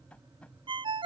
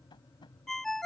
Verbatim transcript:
(no speech)